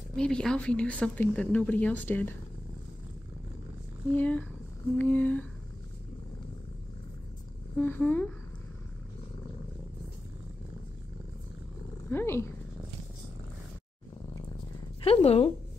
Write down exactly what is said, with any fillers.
Maybe Alfie knew something that nobody else did. Yeah, yeah. Uh-huh. Hi. Hello.